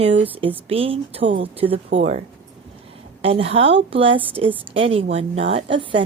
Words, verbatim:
news is being told to the poor. And how blessed is anyone not offended